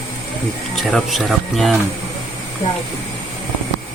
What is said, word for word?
serap-serapnya.